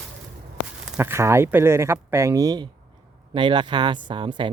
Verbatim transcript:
ขายไปเลยนะครับแปลงนี้ในราคา สามแสน